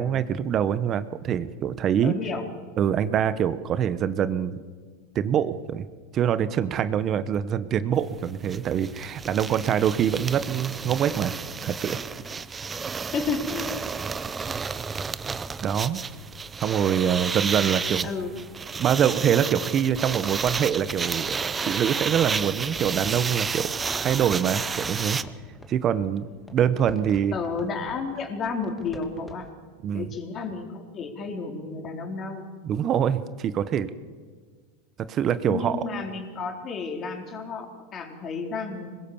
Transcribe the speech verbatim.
ngay từ lúc đầu ấy, nhưng mà có thể kiểu thấy ừ anh ta kiểu có thể dần dần tiến bộ kiểu, như- chưa nói đến trưởng thành đâu nhưng mà dần dần tiến bộ kiểu như thế, tại vì đàn ông con trai đôi khi vẫn rất ngốc nghếch mà, thật sự. Đó, xong rồi ờ, dần dần là kiểu Ừ. bao giờ cũng thế, là kiểu khi trong một mối quan hệ là kiểu phụ nữ sẽ rất là muốn kiểu đàn ông là kiểu thay đổi mà, kiểu như thế, chứ còn đơn thuần thì Tớ đã nhận ra một điều cậu ạ. Đấy ừ, chính là mình không thể thay đổi một người đàn ông đâu. đúng rồi, chỉ có thể thật sự là kiểu Nhưng họ mà mình có thể làm cho họ cảm thấy rằng